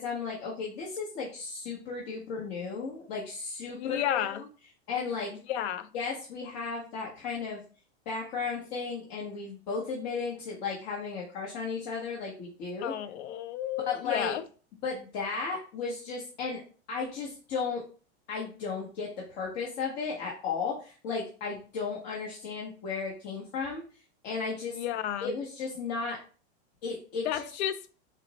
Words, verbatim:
I'm like, okay, this is like super duper new, like super yeah. new. And like, yeah, yes, we have that kind of background thing, and we've both admitted to like having a crush on each other, like we do. Oh, but like, yeah. but that was just, and I just don't, I don't get the purpose of it at all. Like, I don't understand where it came from, and I just, yeah, it was just not. It, it That's just, just